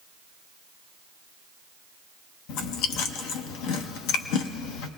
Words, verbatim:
(no speech)